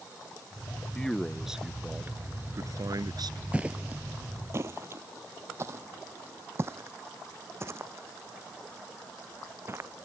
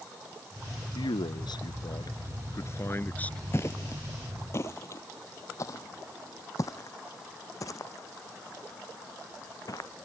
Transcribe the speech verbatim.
Heroes, he thought, could find excuses.